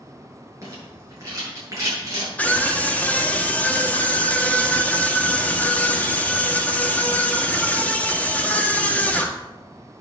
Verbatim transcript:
(no speech)